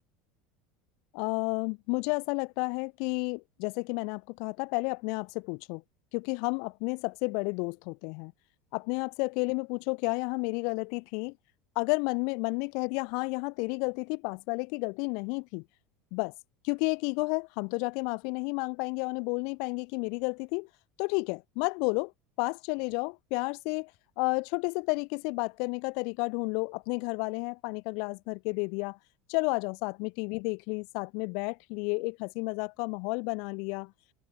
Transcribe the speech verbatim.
अ, मुझे ऐसा लगता है कि जैसे कि मैंने आपको कहा था पहले अपने आप से पूछो, क्योंकि हम अपने सबसे बड़े दोस्त होते हैं। अपने आप से अकेले में पूछो क्या यहाँ मेरी गलती थी? अगर मन में मन ने कह दिया हाँ, यहाँ तेरी गलती थी, पास वाले की गलती नहीं थी, बस। क्योंकि एक ईगो है, हम तो जाके माफ़ी नहीं माँग पाएँगे और उन्हें बोल नहीं पाएँगे कि मेरी गलती थी, तो ठीक है, मत बोलो, पास चले जाओ, प्यार से अ, छोटे से तरीके से बात करने का तरीका ढूँढ लो। अपने घरवाले हैं, पानी का ग्लास भर के दे दिया, चलो आ जाओ साथ में टीवी देख ली, साथ में बैठ लिए, एक हँसी-मज़ाक का माहौल बना लिया।